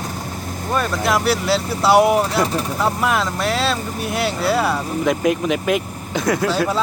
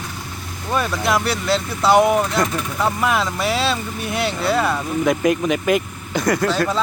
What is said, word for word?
โอ้ยปัญญาเว้นเลนคือเตาเนี่ยทำมาน่ะแม่มันก็มีแห้งเลยอ่ะมันได้เป๊กมันได้เป๊ก